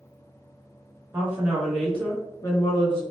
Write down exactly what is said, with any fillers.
Half an hour later, when one of